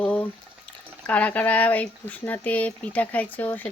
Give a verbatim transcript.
তো কারা কারা এই পুষনাতে পিঠা খাইছো